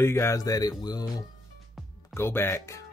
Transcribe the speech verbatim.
you guys that it will go back